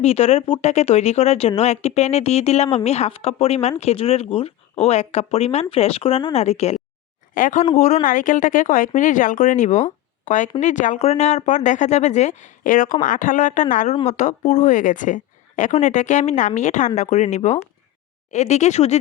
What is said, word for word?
ভিতরের পুরটাকে তৈরি করার জন্য একটি প্যানে দিয়ে দিলাম আমি হাফ কাপ পরিমাণ খেজুরের গুড় ও এক কাপ পরিমাণ ফ্রেশ কুড়ানো নারিকেল। এখন গুড় ও নারিকেলটাকে কয়েক মিনিট জাল করে নিব। কয়েক মিনিট জাল করে নেওয়ার পর দেখা যাবে যে এরকম আঠালো একটা নাড়ুর মতো পুর হয়ে গেছে। এখন এটাকে আমি নামিয়ে ঠান্ডা করে নিব। এদিকে সুজি